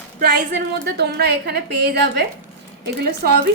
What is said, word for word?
প্রাইসের মধ্যে তোমরা এখানে পেয়ে যাবে। এগুলো সবই